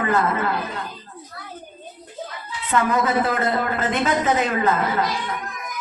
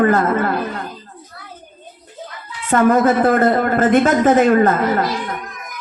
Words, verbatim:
സമൂഹത്തോട് പ്രതിബദ്ധതയുള്ള